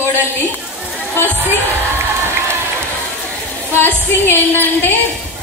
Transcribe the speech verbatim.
చూడండి. First thing first thing ఏంటంటే